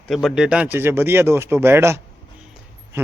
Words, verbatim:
ਤੇ ਵੱਡੇ ਢਾਂਚੇ 'ਚ ਵਧੀਆ ਦੋਸਤੋ ਬੈੜ ਆ।